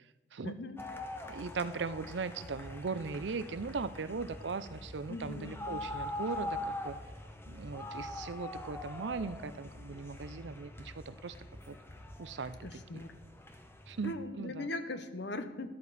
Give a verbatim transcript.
И там прям вот, знаете, там горные реки. Ну да, природа, классно, все. Ну там Мгм. далеко очень от города, как бы. Вот, и село такое там маленькое, там как бы ни магазинов нет, ничего, там просто как вот усадьбы такие. Кошмар. Ну Для да. меня кошмар.